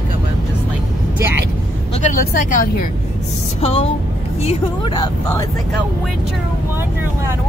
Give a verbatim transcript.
I'm just like dead. Look what it looks like out here. So beautiful. It's like a winter wonderland.